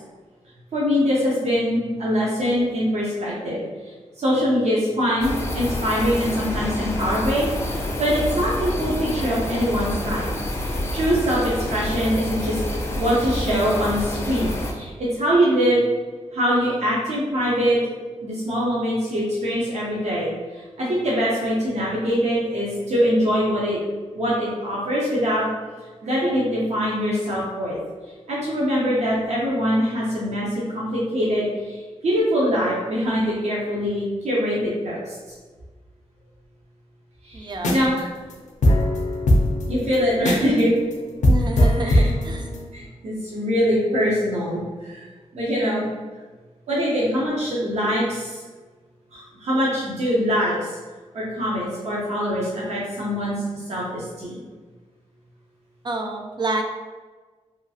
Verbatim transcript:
For me, this has been a lesson in perspective. Social media is fun, inspiring, and sometimes empowering, but it's not the full picture of anyone's life. True self expression isn't just what you show on the screen, it's how you live, how you act in private, the small moments you experience every day. I think the best way to navigate it is to enjoy what it what it offers without letting it define your self-worth. And to remember that everyone has a messy, complicated, beautiful life behind the carefully curated posts. Yeah. Now, you feel it, right? It's really personal. But you know, what do you think? How much likes, how much do likes or comments or followers affect someone's self esteem? Oh, like